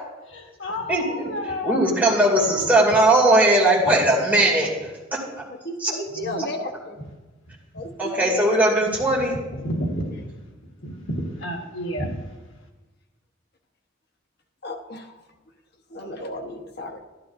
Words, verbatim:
We was coming up with some stuff in our own head, like, wait a minute. Okay, so we're gonna do twenty. Uh, yeah. I'm gonna sorry.